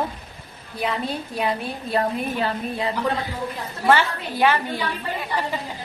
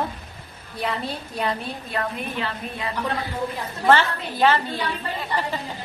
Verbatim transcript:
Yummy, yummy, yummy, yummy, yummy. Ako naman tinuwi yan. Mas yummy.